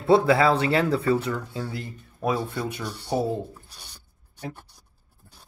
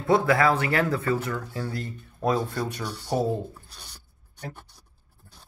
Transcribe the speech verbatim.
put the housing and the filter in the oil filter hole. And